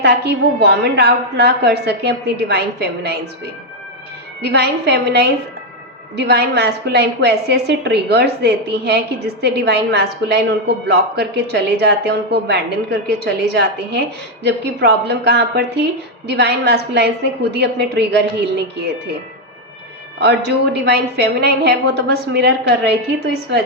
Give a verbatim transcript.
ताकि वो vomit out ना कर सकें अपनी डिवाइन फेमिनाइंस पे। डिवाइन फेमिनाइंस डिवाइन मैस्कुलाइन को ऐसे ऐसे ट्रिगर्स देती हैं कि जिससे डिवाइन मैस्कुलाइन उनको ब्लॉक करके चले जाते हैं, उनको अबैंडन करके चले जाते हैं। जबकि प्रॉब्लम कहाँ पर थी, डिवाइन मैस्कुलाइंस ने खुद ही अपने ट्रिगर हील नहीं किए थे और जो डिवाइन फेमिनाइन है वो तो बस मिरर कर रही थी। तो इस वजह